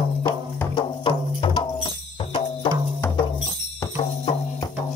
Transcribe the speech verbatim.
(no speech)